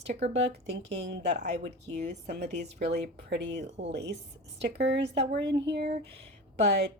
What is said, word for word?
sticker book thinking that I would use some of these really pretty lace stickers that were in here, but